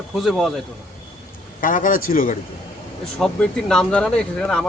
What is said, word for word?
খুঁজে পাওয়া যেত না। কারা কারা ছিল গাড়িতে? সব ব্যক্তির নাম জানা নেই।